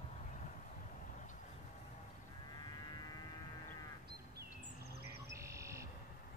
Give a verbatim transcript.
(no speech)